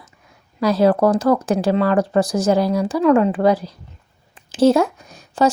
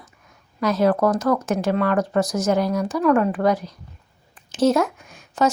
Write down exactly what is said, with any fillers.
ನಾ ಹೇಳ್ಕೊತ ಹೋಗ್ತೀನಿ ರೀ ಮಾಡೋದು ಪ್ರೊಸೀಜರ್ ಹೆಂಗಂತ ನೋಡೋಣ ರೀ ಬರ್ರಿ. ಈಗ ಫಸ್ಟ್